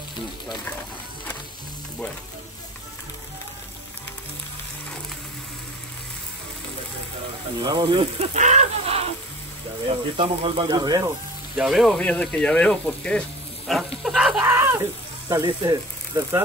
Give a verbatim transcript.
Bueno. Ya veo. Aquí estamos con el barbero. Ya veo. Ya veo, fíjese que ya veo por qué. ¿Ah? Saliste de